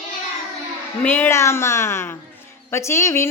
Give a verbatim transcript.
મેળામાં. પછી